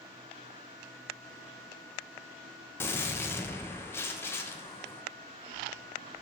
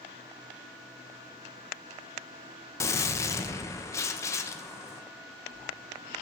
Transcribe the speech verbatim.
(no speech)